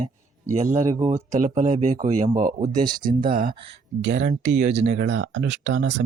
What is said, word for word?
ಎಲ್ಲರಿಗೂ ತಲುಪಲೇಬೇಕು ಎಂಬ ಉದ್ದೇಶದಿಂದ ಗ್ಯಾರಂಟಿ ಯೋಜನೆಗಳ ಅನುಷ್ಠಾನ ಸಮಿತಿ